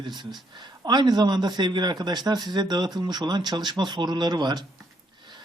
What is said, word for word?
Aynı zamanda sevgili arkadaşlar size dağıtılmış olan çalışma soruları var.